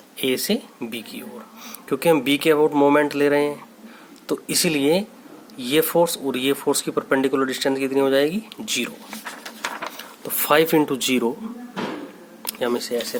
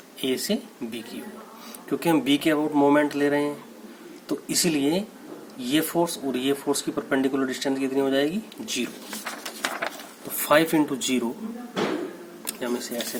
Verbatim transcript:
ए से बी की ओर, क्योंकि हम बी के अबाउट मोमेंट ले रहे हैं तो इसीलिए ये फोर्स और ये फोर्स की परपेंडिकुलर डिस्टेंस कितनी हो जाएगी, जीरो। तो फाइव इंटू जीरो, हम इसे ऐसे